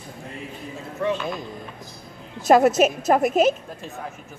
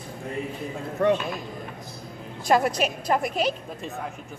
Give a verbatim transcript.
Like a pro. Chocolate, chocolate cake? That tastes actually just